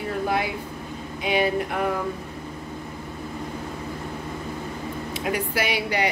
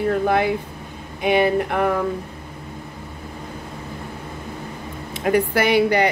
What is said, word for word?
your life. And um, it is saying that